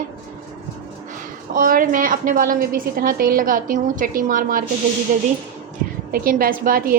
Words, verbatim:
और मैं अपने बालों में भी इसी तरह तेल लगाती हूँ, चट्टी मार मार के जल्दी जल्दी। लेकिन बेस्ट बात यह